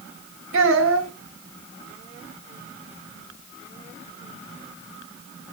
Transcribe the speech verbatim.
two